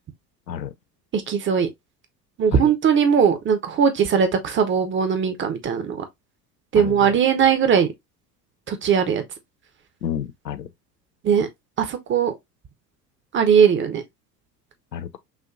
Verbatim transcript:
ある。駅沿い。もうはい。本当にもうなんか放置された草ぼうぼうの民家みたいなのが。で、あるね。もうありえないぐらい土地あるやつ。うん、ある。ね。あそこ、ありえるよね。あるか。